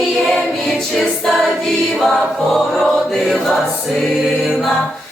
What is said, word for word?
Чиста діва породила сина.